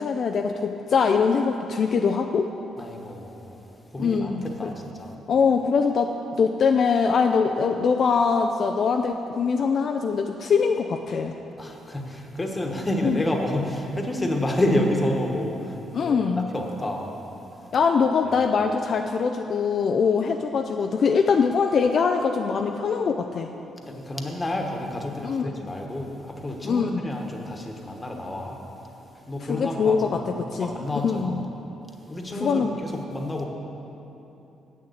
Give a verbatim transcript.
살아야 내가 돕자 이런 생각도 들기도 하고. 아이고 고민이 음. 많겠다 진짜. 어 그래서 나 너 때문에 아니 너, 너가 진짜 너한테 고민 상담하면서 근데 좀 풀린 것 같아. 그랬으면 다행이네. 내가 뭐 해줄 수 있는 말이 여기서 음. 딱히 없다. 야 너가 나의 말도 잘 들어주고 오, 해줘가지고 그 일단 누구한테 얘기하니까 좀 마음이 편한 것 같아. 그럼 맨날 거기 가족들이랑 음. 보내지 말고 앞으로 친구들이랑 음. 좀 다시 좀 만나러 나와. 너 그게 좋은 것 같아 그치? 안 나왔잖아. 음. 우리 친구들 계속 만나고